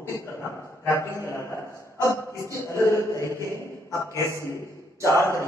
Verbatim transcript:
Coating करना, crafting कहलाता है। अब इसके अलग अलग तरीके हैं, आप कैसे चार